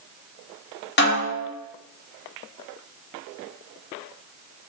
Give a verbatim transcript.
(no speech)